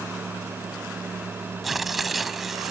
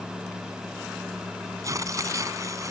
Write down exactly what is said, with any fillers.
(no speech)